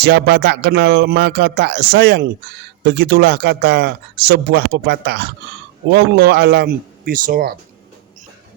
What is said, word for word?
Siapa tak kenal maka tak sayang. Begitulah kata sebuah pepatah. Wallahu alam bishawab.